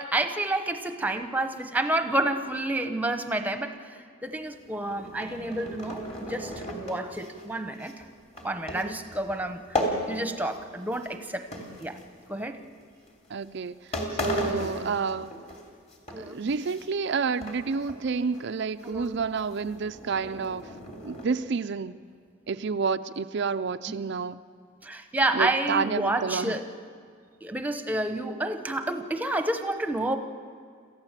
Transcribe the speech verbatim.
I feel like it's a time pass which I'm not gonna fully immerse my time, but the thing is, um, I can able to know. Just watch it. One minute. One minute. I'm just gonna. You just talk. Don't accept. Yeah. Go ahead. Okay. So, uh, recently, uh, did you think like who's gonna win this kind of this season? If you watch, if you are watching now Yeah, with I Tanya watch Pitala. uh, because uh, you. Uh, Tha- uh, yeah, I just want to know